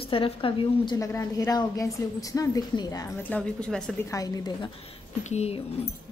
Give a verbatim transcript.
उस तरफ का व्यू मुझे लग रहा है अंधेरा हो गया इसलिए कुछ ना दिख नहीं रहा है, मतलब अभी कुछ वैसा दिखाई नहीं देगा क्योंकि